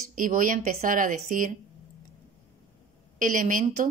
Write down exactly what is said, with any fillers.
y voy a empezar a decir elemento